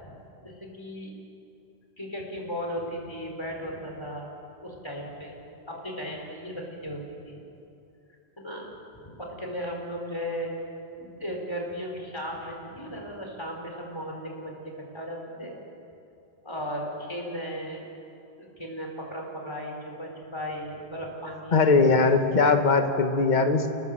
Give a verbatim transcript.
जैसे कि क्रिकेट की बॉल होती थी, बैट होता था उस टाइम पे, अपने टाइम पे ये सब चीजें होती थी, है ना। उसके लिए हम लोग जो है ए, गर्मियों की शाम में नहीं होता था, तो शाम में सब मोहल्ले के बच्चे इकट्ठा हो जाते थे और खेलने खेलने पकड़म पकड़ाई, छुपा छुपाई, बर्फ पानी। अरे यार क्या बात कर दी यार, उस